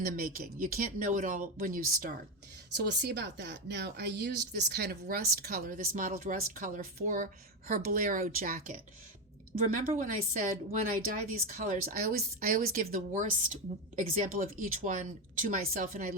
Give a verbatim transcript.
in the making. You can't know it all when you start. So we'll see about that. Now, I used this kind of rust color, this mottled rust color for her bolero jacket. Remember when I said when I dye these colors, I always I always give the worst example of each one to myself, and I